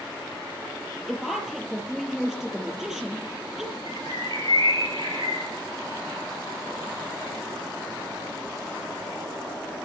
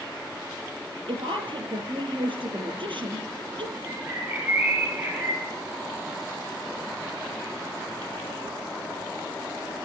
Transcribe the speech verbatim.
If I took the three years to the magician,